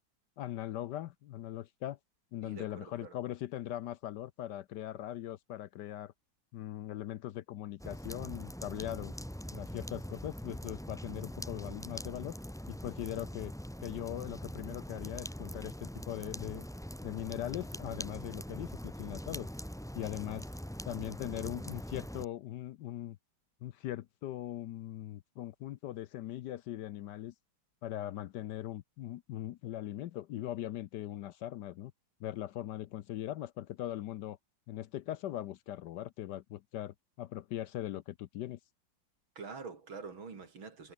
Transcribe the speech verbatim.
análoga, analógica, en Sí, de donde a lo acuerdo, mejor el claro. cobre sí tendrá más valor para crear radios, para crear mm, elementos de comunicación, cableado, para ciertas cosas, pues entonces va a tener un poco de val- más de valor. Y considero que, que yo lo que primero que haría es juntar este tipo de, de, de minerales, además de lo que dices, los enlazados. Y además también tener un, un cierto, un, un, un cierto mm, conjunto de semillas y de animales para mantener un, un- un- el alimento y obviamente unas armas, ¿no? Ver la forma de conseguir armas, porque todo el mundo en este caso va a buscar robarte, va a buscar apropiarse de lo que tú tienes. Claro, claro, ¿no? Imagínate, o sea,